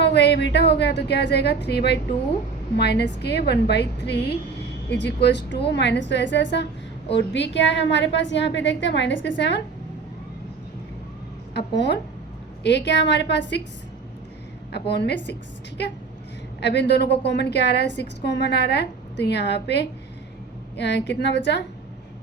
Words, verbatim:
हो गया, ये बीटा हो गया, तो क्या आ जाएगा थ्री बाई टू माइनस के one by three is equals to minus, तो ऐसा ऐसा। और बी क्या है हमारे पास, यहाँ पे देखते हैं माइनस के सेवन अपॉन ए क्या है हमारे पास सिक्स अपॉन में सिक्स। ठीक है, अब इन दोनों को कॉमन क्या आ रहा है, सिक्स कॉमन आ रहा है, तो यहाँ पे आ, कितना बचा